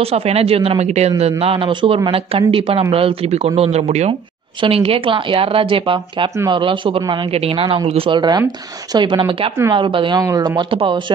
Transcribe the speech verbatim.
Source of energy வந்து நம்மக்கிட்டே இருந்ததுன்னா நம்ம சூப்பர்மேனை கண்டிப்பாக நம்மளால் திருப்பி கொண்டு வந்துட முடியும். ஸோ நீங்கள் கேட்கலாம், யாரா ஜெயப்பா கேப்டன் மார்வலா சூப்பர்மேனு கேட்டிங்கன்னா நான் உங்களுக்கு சொல்கிறேன். ஸோ இப்போ நம்ம கேப்டன் மார்வல் பார்த்தீங்கன்னா அவங்களோட மொத்த பவர்ஸ்